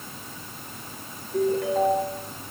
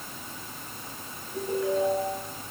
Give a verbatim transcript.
(no speech)